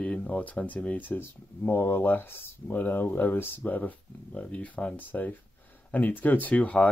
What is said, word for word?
fifteen or twenty metres, more or less, whatever, whatever, whatever you find safe. I need to go too high.